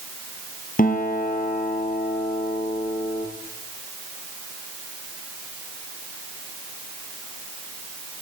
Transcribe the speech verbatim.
(no speech)